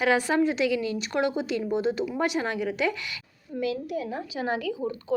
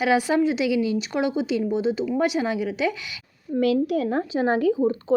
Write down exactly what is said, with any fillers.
ರಸಮ್ ಜೊತೆಗೆ ನೆಂಚ್ಕೊಳ್ಳೋಕ್ಕೂ ತಿನ್ಬೋದು, ತುಂಬ ಚೆನ್ನಾಗಿರುತ್ತೆ. ಮೆಂತ್ಯನ ಚೆನ್ನಾಗಿ ಹುರ್ಕೊ